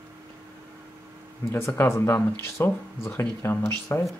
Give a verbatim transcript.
Для заказа данных часов заходите на наш сайт